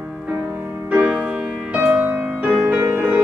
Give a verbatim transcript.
(no speech)